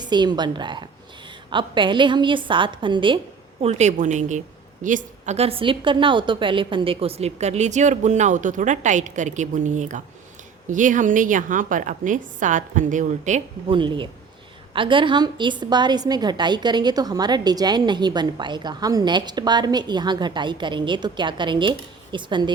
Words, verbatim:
Same बन रहा है। अब पहले हम ये सात फंदे उल्टे बुनेंगे। ये अगर स्लिप करना हो तो पहले फंदे को स्लिप कर लीजिए और बुनना हो तो थोड़ा टाइट करके बुनिएगा। ये हमने यहाँ पर अपने सात फंदे उल्टे बुन लिए। अगर हम इस बार इसमें घटाई करेंगे तो हमारा डिजाइन नहीं बन पाएगा। हम नेक्स्ट बार में यहाँ घटाई करेंगे तो क्या करेंगे, इस फंदे